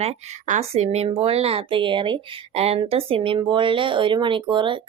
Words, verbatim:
ആ സ്വിമ്മിംഗ് പൂളിനകത്ത് കയറി എന്നിട്ട് സ്വിമ്മിംഗ് പൂളിൽ ഒരു മണിക്കൂർ